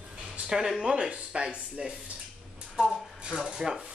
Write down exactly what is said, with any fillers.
Let's turn in monospace lift. Oh, we got